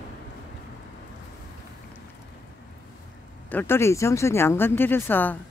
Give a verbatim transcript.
똘똘이 점순이 안 건드려서